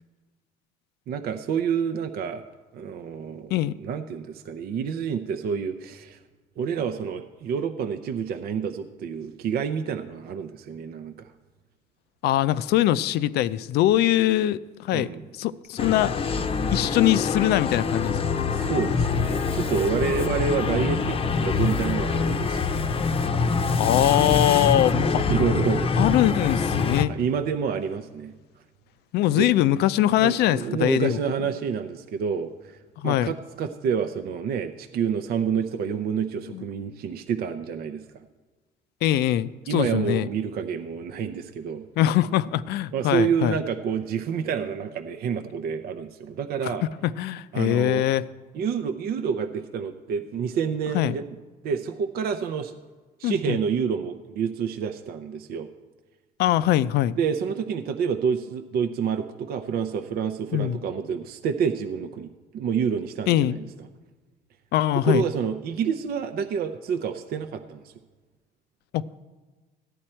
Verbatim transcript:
なんかそういうなんか、あのええ、なんていうんですかね、イギリス人ってそういう、俺らはそのヨーロッパの一部じゃないんだぞっていう気概みたいなのがあるんですよね、なんか。ああ、なんかそういうの知りたいです。どういう、はい、うん。そ、そんな、一緒にするなみたいな感じですか？そうですね。ちょっと我々は大英的な文化なのがあるんですよ。ああ、いろいろ、あるんですね。今でもありますね。もうずいぶん昔の話じゃないですか、もう昔の大英帝国。話なんですけど、まあ、はい。かつ、かつてはそのね、地球のさんぶんのいちとかよんぶんのいちを植民地にしてたんじゃないですか。ええ、ええ、そうです今やもう見よね。る影もないんですけど、まあ、そうはい、いうはい。なんかこう自負みたいなのがなんかね変なところであるんですよ。だからあのええ、ユーロ、ユーロができたのってにせんねんで、はい。でそこからその紙幣のうんうん。ユーロも流通しだしたんですよ。ああ、はい、はい。でその時に例えばドイツ、ドイツマルクとかフランスはフランスフランとかうん。も全部捨てて自分の国もうユーロにしたんじゃないでええ、すか。ああ、ところがはい。そのイギリスはだけは通貨を捨てなかったんですよ。あ、